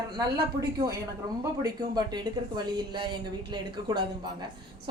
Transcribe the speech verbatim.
நல்லா பிடிக்கும், எனக்கு ரொம்ப பிடிக்கும். பட் எடுக்கிறதுக்கு வழி இல்லை, எங்கள் வீட்டில் எடுக்கக்கூடாதும்பாங்க. ஸோ